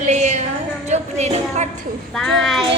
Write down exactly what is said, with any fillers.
liền chúc gì được phát thử. Bye.